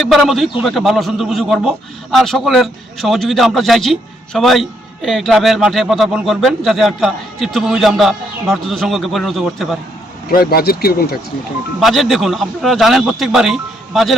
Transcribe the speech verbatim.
একবারের মধ্যেই খুব একটা ভালো সুন্দর পুজো করব আর সকলের সহযোগিতা আমরা চাইছি সবাই ক্লাবের মাঠে পদার্পণ করবেন যাতে একটা তীর্থভূমিতে আমরা ভারতীয় সংঘকে পরিণত করতে পারি। প্রায় বাজেট কীরকম থাকছে? বাজেট দেখুন আপনারা জানেন প্রত্যেকবারই বাজেট